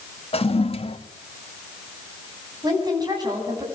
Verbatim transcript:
Winston Churchill is a